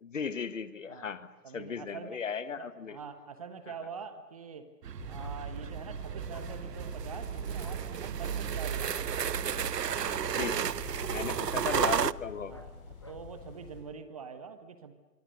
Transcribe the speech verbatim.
जी, जी, जी, जी। हाँ, हाँ, समझ गए। छब्बीस असल में जनवरी आएगा असल अपने हाँ, असल में हाँ, क्या हाँ। हुआ कि अ, ये जो है ना छब्बीस नवंबर उन्नीस सौ पचास इस दिन हमारे मोहम्मद बरसत की आज़ादी हुई थी। जी, जी। मैंने पूछा था लाहौर कब होगा? हाँ, तो वो छब्बीस जनवरी को आएगा क्योंकि छब